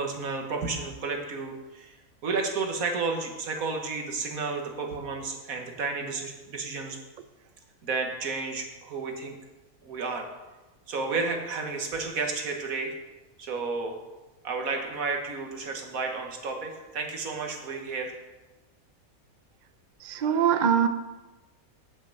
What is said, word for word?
personal, professional, collective. We will explore the psychology, psychology, the signal, the performance, and the tiny deci- decisions that change who we think we are. So we're ha- having a special guest here today. So I would like to invite you to shed some light on this topic. Thank you so much for being here. So, uh,